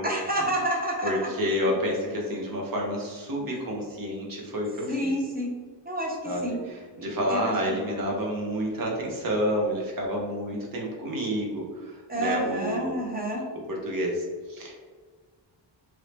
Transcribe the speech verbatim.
Porque eu penso que, assim, de uma forma subconsciente foi o que eu Sim, fiz, sim. Eu acho que sabe. sim. De Eu falar: acho "Ah, que sim. eliminava muita atenção, ele ficava muito tempo comigo", né, Aham, o aham. o português.